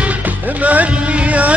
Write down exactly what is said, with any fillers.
مني